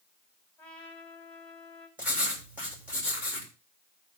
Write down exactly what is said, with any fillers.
(no speech)